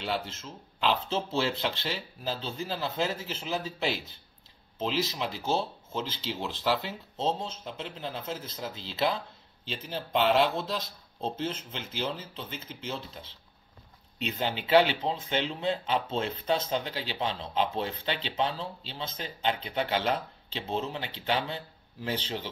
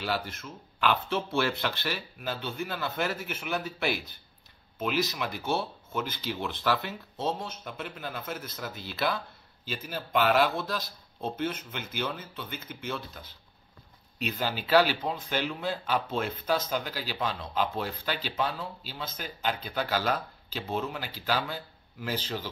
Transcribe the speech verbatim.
πελάτη σου αυτό που έψαξε να το δει να αναφέρεται και στο landing page. Πολύ σημαντικό, χωρίς keyword stuffing, όμως θα πρέπει να αναφέρεται στρατηγικά γιατί είναι παράγοντας ο οποίος βελτιώνει το δείκτη ποιότητας. Ιδανικά λοιπόν θέλουμε από επτά στα δέκα και πάνω. Από επτά και πάνω είμαστε αρκετά καλά και μπορούμε να κοιτάμε με αισιοδοξία